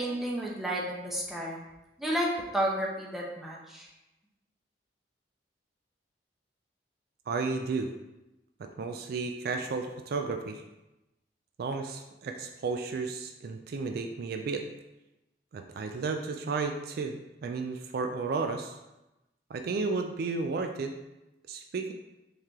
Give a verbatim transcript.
Painting with light in the sky. Do you like photography that much? I do, but mostly casual photography. Long ex- exposures intimidate me a bit, but I'd love to try it too. I mean, for auroras, I think it would be worth it. Speak,